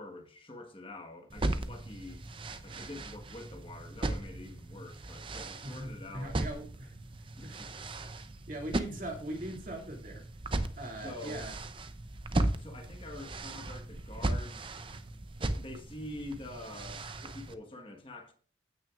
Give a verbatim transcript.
which shorts it out. I mean, lucky, like, it didn't work with the water. That would have made it even worse, but it shorted it out. Yeah, yeah we need some, we need something there. Uh, so, yeah. So I think I was like the guards, they see the, the people starting to attack